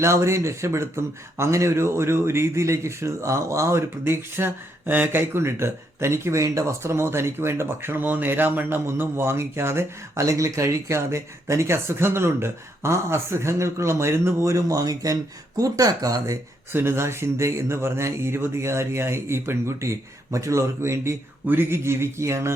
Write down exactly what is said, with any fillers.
എല്ലാവരെയും രക്ഷപ്പെടുത്തും. അങ്ങനെ ഒരു ഒരു രീതിയിലേക്ക് ആ ഒരു പ്രതീക്ഷ കൈക്കൊണ്ടിട്ട് തനിക്ക് വേണ്ട വസ്ത്രമോ തനിക്ക് വേണ്ട ഭക്ഷണമോ നേരാവണ്ണം ഒന്നും വാങ്ങിക്കാതെ അല്ലെങ്കിൽ കഴിക്കാതെ, തനിക്ക് അസുഖങ്ങളുണ്ട്, ആ അസുഖങ്ങൾക്കുള്ള മരുന്ന് പോലും വാങ്ങിക്കാൻ കൂട്ടാക്കാതെ സുനിത ഷിൻഡെ എന്ന് പറഞ്ഞാൽ ഇരുപതുകാരിയായ ഈ പെൺകുട്ടി മറ്റുള്ളവർക്ക് വേണ്ടി ഉരുകി ജീവിക്കുകയാണ്.